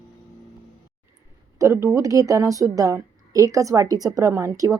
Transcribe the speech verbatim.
तर दूध घेताना सुद्धा एकच वाटीचं प्रमाण किंवा